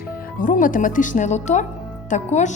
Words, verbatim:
Гру «Математичне лото» також